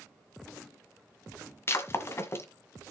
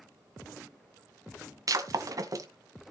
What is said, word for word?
(no speech)